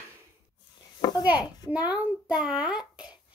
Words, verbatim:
Okay, now I'm back.